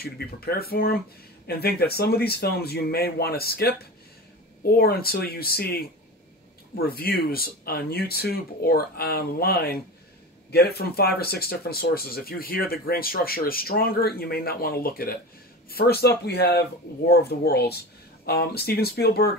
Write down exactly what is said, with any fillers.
you to be prepared for them, and think that some of these films you may want to skip, or until you see reviews on YouTube or online. Get it from five or six different sources. If you hear the grain structure is stronger, you may not want to look at it. First up, we have War of the Worlds. Um, Steven Spielberg